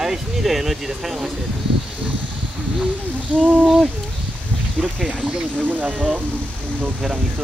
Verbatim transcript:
심리적 에너지를 사용하셔야 돼요. 오, 이렇게 안경 들고 나서 저 걔랑 있어.